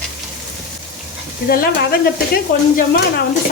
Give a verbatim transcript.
இதெல்லாம் வதங்கிறதுக்கு கொஞ்சமாக நான் வந்து